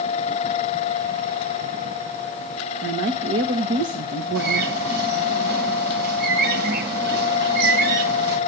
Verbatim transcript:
I might be able to do something for you.